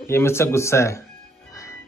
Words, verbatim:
ये मुझसे गुस्सा है।